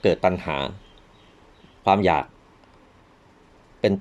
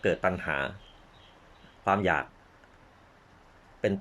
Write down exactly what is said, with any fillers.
เกิดตัณหาความอยาก